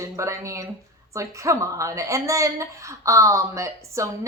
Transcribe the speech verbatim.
but I mean, it's like, come on. And then, um, so